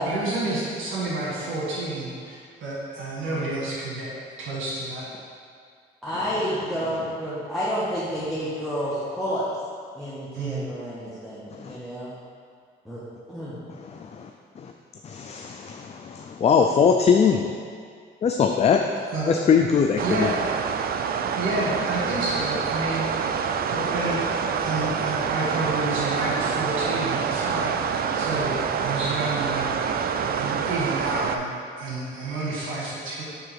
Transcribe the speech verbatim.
It was only something around fourteen, but uh, nobody else could get close to that. I don't, I don't think they gave girls pull-ups in Dan Miranda's thing, you know? Wow, fourteen! That's not bad. Uh, That's pretty good, actually. Yeah, yeah, I think so. I mean, when um, I probably was around fourteen at the time, so I was young, and even now, and I'm only five foot two.